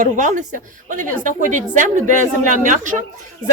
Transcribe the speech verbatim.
Вони знаходять землю, де земля м'якша.